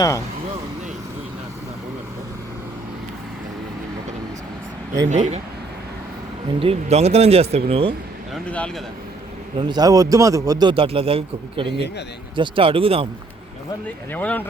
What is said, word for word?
ఏంటి ఏంటి దొంగతనం చేస్తావు నువ్వు? రెండు చాలు కదా, రెండు చాలు. వద్దు మాది, వద్దు వద్దు, అట్లా దగ్గర ఇక్కడ జస్ట్ అడుగుదాం. ఎవరు